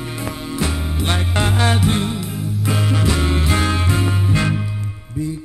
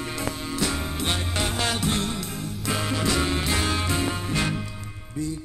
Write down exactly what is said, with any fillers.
like I do.